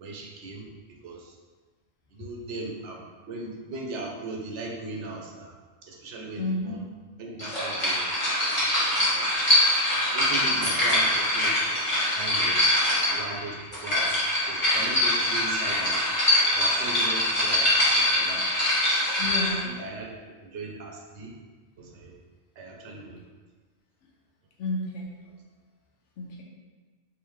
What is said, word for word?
when she came because you know them are when when they are abroad they like going out now, especially when they come Mm-hmm. when they now come home. Um, Maybe my dad also kind of allowed us to go out. So can you just stay inside and our friends always go out and stuff like that. So I Yeah. think I actually enjoyed our stay because I I actually liked it. Okay. That was Okay.